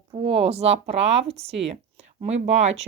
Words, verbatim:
по заправці ми бачимо,